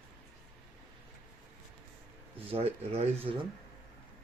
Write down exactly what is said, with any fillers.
Riser'ın